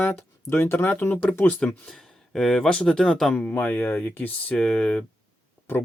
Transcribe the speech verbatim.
до інтернету, ну, припустимо, ваша дитина там має якісь